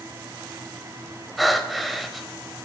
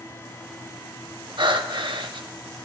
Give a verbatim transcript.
(no speech)